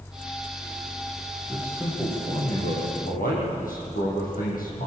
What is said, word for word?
Simple formula of items brought a faint smile.